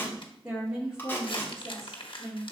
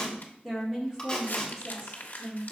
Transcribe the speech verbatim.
There are many forms of success.